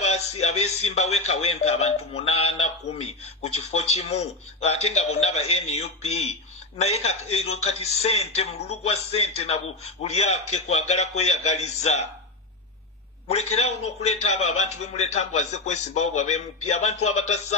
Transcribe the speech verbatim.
basi abesimba weka wempe abantu munana kumi ku kifo kimu ate nga bonna ba N U P naye kati sente mululu gwa sente na buli ake kwagala kweyagaliza mulekerawo n'okuleeta abo abantu be muleta mbwaze kwesimbawo bwabemupya abantu abatasa